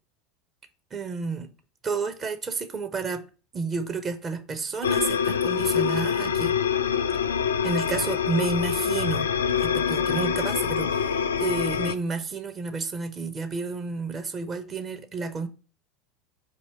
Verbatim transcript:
Em, todo está hecho así como para, y yo creo que hasta las personas están condicionadas a que, en el caso, me imagino, espero que nunca pase, pero eh, me imagino que una persona que ya pierde un brazo igual tiene la, con-